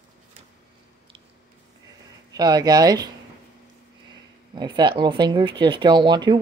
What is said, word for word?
Sorry guys, my fat little fingers just don't want to